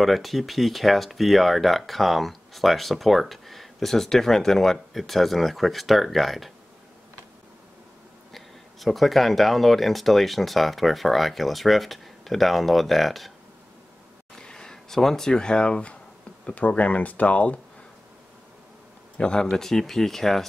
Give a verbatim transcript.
Go to t p cast v r dot com slash support. This is different than what it says in the quick start guide. So click on download installation software for Oculus Rift to download that. So once you have the program installed, you'll have the T P Cast